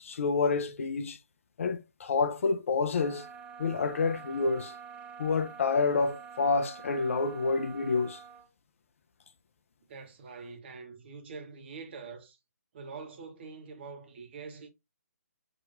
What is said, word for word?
slower speech, and thoughtful pauses will attract viewers who are tired of fast and loud wide videos. That's right. And future creators will also think about legacy.